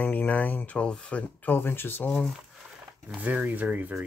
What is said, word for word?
ninety-nine, twelve, twelve inches long. Very, very, very